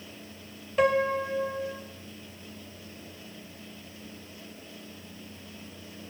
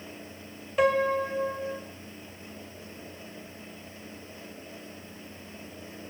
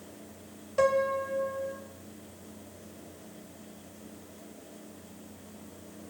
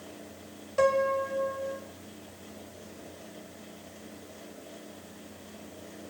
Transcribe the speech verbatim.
(no speech)